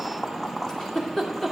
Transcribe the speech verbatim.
(no speech)